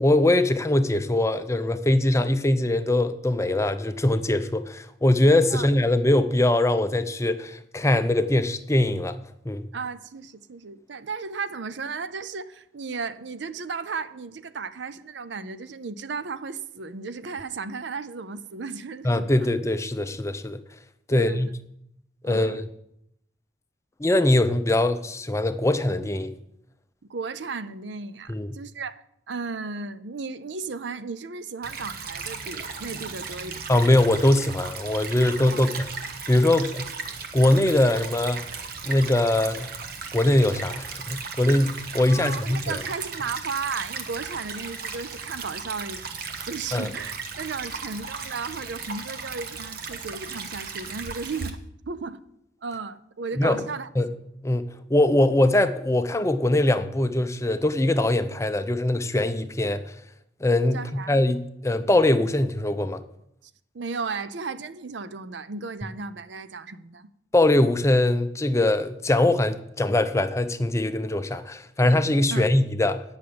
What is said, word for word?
我我也只看过解说，就什么飞机上一飞机人都都没了，就是这种解说。我觉得《死神来了》没有必要让我再去看那个电视电影了。嗯啊，确实确实，但但是他怎么说呢？他就是你你就知道他，你这个打开是那种感觉，就是你知道他会死，你就是看看想看看他是怎么死的，就是啊，对对对，是的，是的，是的，对，对，嗯，嗯，那你有什么比较喜欢的国产的电影？国产的电影啊，就嗯，是嗯，你你喜欢你是不是喜欢港台的比内地的多一点？哦，没有，我都喜欢，我就是都都看。比如说国内的什么那个国内有啥？国内我一下想不起来。像开心麻花啊，你国产的电视剧都是看搞笑的，就是嗯，那种沉重的或者红色教育片，确实有点看不下去。但是就是，嗯，我觉得没有，搞笑的还嗯行。嗯，我我我在我看过国内两部，就是都是一个导演拍的，就是那个悬疑片，嗯，他拍叫啥？了一呃《爆裂无声》，你听说过吗？没有哎，这还真挺小众的。你给我讲讲呗，大概讲什么的？爆裂无声这个讲我好像讲不太出来，它的情节有点那种啥，反正它是一个悬嗯疑的。